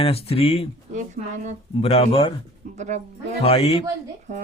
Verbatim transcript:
minus three बराबर five